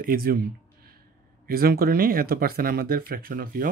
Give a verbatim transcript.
assume assume করে নিই এত পার্সেন্ট আমাদের ফ্র্যাকশন অফ ইউ